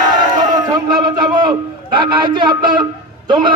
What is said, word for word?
সংগ্রামে যাব। ঢাকায় যে আপনার